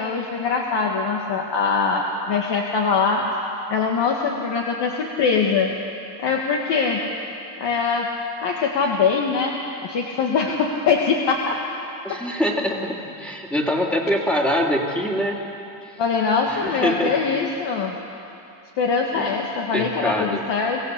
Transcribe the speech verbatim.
Aí foi engraçado, nossa, a minha chefe estava lá, ela, nossa, Bruna, eu tô até surpresa. Aí eu, por quê? Aí ela, ah, que você tá bem, né? Achei que fosse dar alguma coisa errada. Já estava até preparada aqui, né? Falei, nossa, meu, que isso? Esperança é essa? Falei que era tudo Pecado. certo.